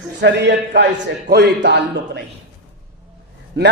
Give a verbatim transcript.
शरीयत का इससे कोई ताल्लुक नहीं।